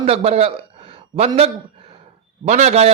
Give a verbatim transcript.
बंधक बना गाया